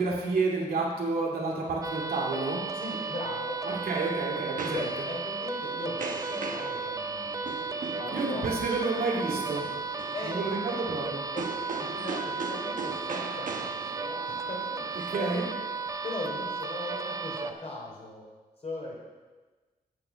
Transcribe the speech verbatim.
fotografie del gatto dall'altra parte del tavolo? Sì, bravo. Ok, ok, ok, presente. Io non penso di averlo mai visto. Non me lo ricordo proprio. Ok. Però non sono così a caso. Sorry.